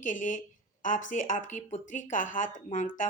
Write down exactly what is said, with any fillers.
के लिए आपसे आपकी पुत्री का हाथ मांगता